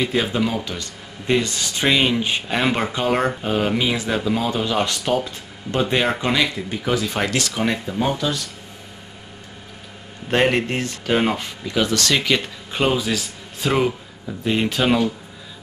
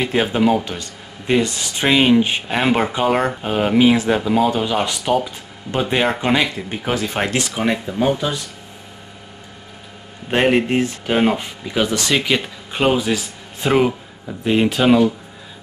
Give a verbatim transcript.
of the motors. This strange amber color uh, means that the motors are stopped, but they are connected, because if I disconnect the motors, the L E Ds turn off, because the circuit closes through the internal